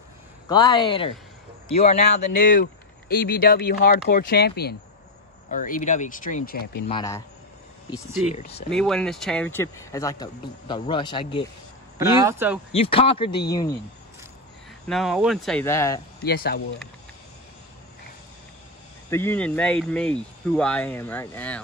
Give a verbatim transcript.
Gladiator, you are now the new E B W Hardcore Champion. Or E B W Extreme Champion, might I be sincere See, to say. Me winning this championship is like the the rush I get. But you, I also... You've conquered the Union. No, I wouldn't say that. Yes, I would. The Union made me who I am right now.